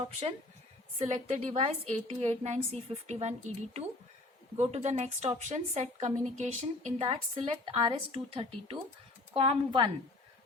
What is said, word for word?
option, select the device A T eighty-nine C fifty-one E D two. Go to the next option, set communication. In that, select R S two thirty-two COM one.